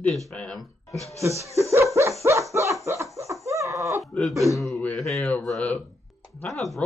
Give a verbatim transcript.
This fam. This dude with hell, bro. How's